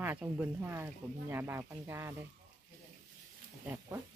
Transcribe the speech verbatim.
Hoa trong vườn hoa của nhà bà Văn Ga đây đẹp quá.